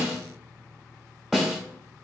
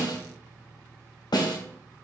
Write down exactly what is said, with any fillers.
(no speech)